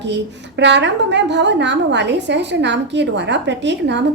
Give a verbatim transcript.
प्रारंभ में भव नाम वाले सहस्र नाम के द्वारा प्रत्येक नाम